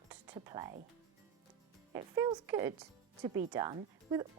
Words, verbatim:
to play. It feels good to be done with